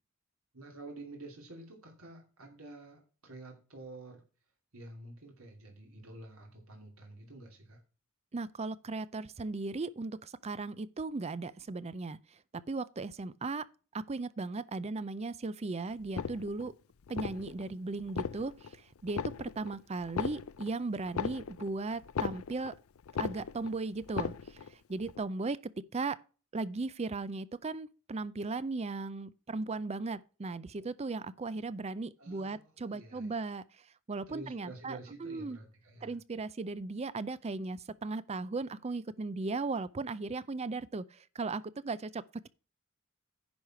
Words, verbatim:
Nah, kalau di media sosial itu Kakak ada kreator yang mungkin kayak jadi idola atau panutan gitu nggak sih, Kak? Nah, kalau kreator sendiri untuk sekarang itu nggak ada sebenarnya. Tapi waktu S M A, aku inget banget ada namanya Sylvia, dia tuh dulu penyanyi dari Blink gitu. Dia itu pertama kali yang berani buat tampil agak tomboy gitu. Jadi tomboy ketika lagi viralnya itu kan penampilan yang perempuan banget. Nah, di situ tuh yang aku akhirnya berani buat Oh, iya iya. coba-coba. Walaupun Terinspirasi ternyata dari situ ya mhm, berarti, Kak, ya? terinspirasi dari dia ada kayaknya setengah tahun aku ngikutin dia walaupun akhirnya aku nyadar tuh, kalau aku tuh nggak cocok pakai